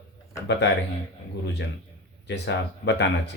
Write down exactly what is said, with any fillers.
बता रहे हैं गुरुजन, जैसा बताना चाहिए।